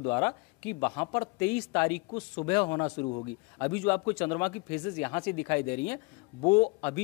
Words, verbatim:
द्वारा कि वहाँ पर तेईस तारीख को सुबह होना शुरू होगी। अभी जो आपको चंद्रमा की फेजेस यहाँ से दिखाई दे रही हैं वो अभी